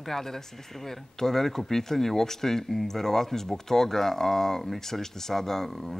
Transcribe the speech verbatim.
grada da se distribuira? To je veliko pitanje i uopšte verovatno i zbog toga mikserište sada